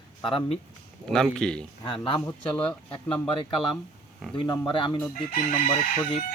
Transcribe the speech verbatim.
তারা নাম কি? হ্যাঁ, নাম হচ্ছে এক নম্বরে কালাম, দুই নম্বরে আমিনুদ্দিন, তিন নম্বরে সজীব।